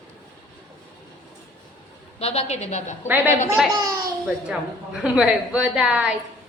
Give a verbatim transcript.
બાબા કે દે બાબા bye bye by bus જાઓ by બધાય